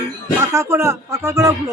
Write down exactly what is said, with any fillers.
পাকা করা পাকা করা